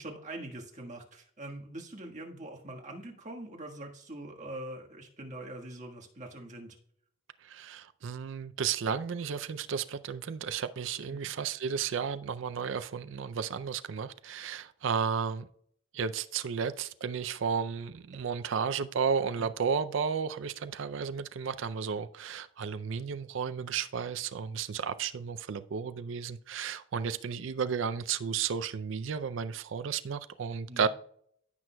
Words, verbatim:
schon einiges gemacht. Ähm, bist du denn irgendwo auch mal angekommen oder sagst du, äh, ich bin da eher wie so das Blatt im Wind? Hm, bislang bin ich auf jeden Fall das Blatt im Wind. Ich habe mich irgendwie fast jedes Jahr noch mal neu erfunden und was anderes gemacht. Ähm, Jetzt zuletzt bin ich vom Montagebau und Laborbau habe ich dann teilweise mitgemacht. Da haben wir so Aluminiumräume geschweißt und das sind so Abschirmungen für Labore gewesen. Und jetzt bin ich übergegangen zu Social Media, weil meine Frau das macht und Mhm. da